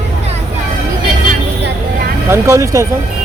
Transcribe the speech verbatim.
Kankavli station